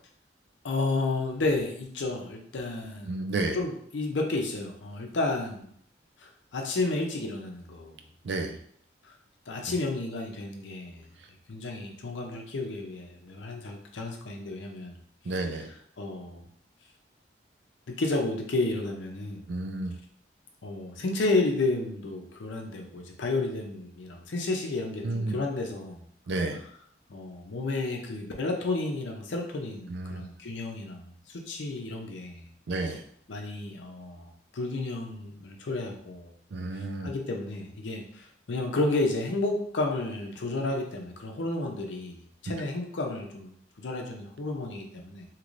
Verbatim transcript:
어 네. 있죠. 일단 음 네. 좀 이 몇 개 있어요. 어 일단 아침에 일찍 일어나는 거. 네. 또 아침 음. 영인간이 되는 게 굉장히 좋은 감정을 키우기 위해 매번 하는 작 작은 습관인데 왜냐면 네네. 어 늦게 자고 늦게 일어나면은 음. 어 생체 리듬도 교란되고 이제 바이오 리듬이랑 생체 시계 이런 게 좀 음. 교란돼서 네. 어 몸에 그 멜라토닌이랑 세로토닌 음. 그런 균형이랑 수치 이런 게 네. 많이 어 불균형을 초래하고 음. 하기 때문에 이게 왜냐면 그런 게 이제 행복감을 조절하기 때문에 그런 호르몬들이 네. 체내 행복감을 좀 조절해 주는 호르몬이기 때문에